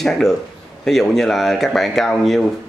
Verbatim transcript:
xác được. Ví dụ như là các bạn cao nhiêu